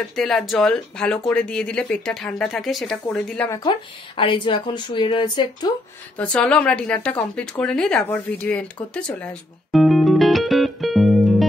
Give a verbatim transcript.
তেল আর জল ভালো করে দিয়ে দিলে পেটটা ঠান্ডা থাকে, সেটা করে দিলাম এখন। আর এই যে এখন শুয়ে রয়েছে একটু। তো চলো আমরা ডিনারটা কমপ্লিট করে নিই, তারপর ভিডিও এন্ড করতে চলে আসবো।